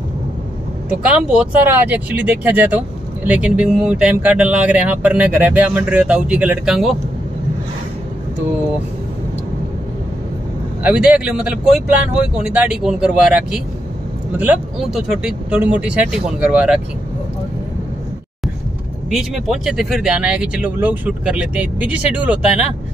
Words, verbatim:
तो काम बहुत सारा आज एक्चुअली देखा जाए तो, लेकिन भी मूवी टाइम काटन लाग रहे यहाँ पर न घर ब्याह मंड रहे ताऊ जी के लड़का को। तो अभी देख लो, मतलब कोई प्लान हो कौन, दाढ़ी कौन करवा रखी, मतलब ऊँ तो छोटी थोड़ी मोटी सेट ही कौन करवा रखी। बीच में पहुंचे थे फिर ध्यान आया कि चलो व्लॉग शूट कर लेते हैं, बिजी शेड्यूल होता है ना।